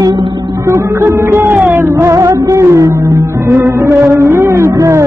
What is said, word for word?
सुख के वो दिन